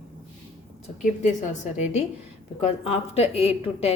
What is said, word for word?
So keep this also ready, because after eight to ten